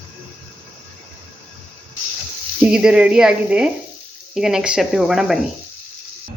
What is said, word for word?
ಈಗ ಇದು ರೆಡಿ ಆಗಿದೆ. ಈಗ ನೆಕ್ಸ್ಟ್ ಸ್ಟೆಪ್ಪಿಗೆ ಹೋಗೋಣ ಬನ್ನಿ.